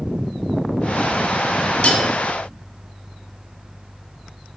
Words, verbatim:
(no speech)